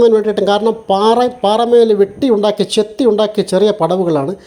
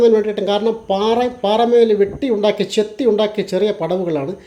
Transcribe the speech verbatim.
വേണ്ടിയിട്ടും കാരണം പാറ പാറമേൽ വെട്ടി ഉണ്ടാക്കിയ ചെത്തി ഉണ്ടാക്കിയ ചെറിയ പടവുകളാണ്.